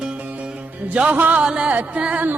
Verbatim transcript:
Cehaletten